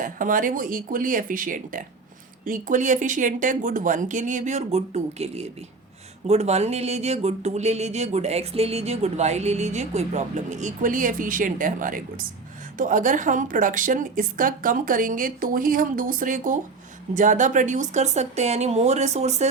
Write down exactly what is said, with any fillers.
है, हमारे वो इक्वली एफिशिएंट है, इक्वली एफिशिएंट है गुड वन के लिए भी और गुड टू के लिए भी। गुड वन ले लीजिए, गुड टू ले लीजिए, गुड एक्स ले लीजिए, गुड वाई ले लीजिए, कोई प्रॉब्लम नहीं, इक्वली एफिशिएंट है हमारे गुड्स। तो अगर हम प्रोडक्शन इसका कम करेंगे तो ही हम दूसरे को ज़्यादा प्रोड्यूस कर सकते हैं, यानी मोर रिसोर्सेज